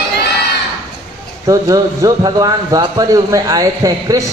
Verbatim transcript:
तो जो जो भगवान द्वापर युग में आए थे कृष्ण